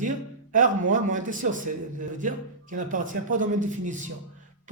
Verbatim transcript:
dire R moins moins T sur C. Ça veut dire qu'il n'appartient pas au domaine de définition.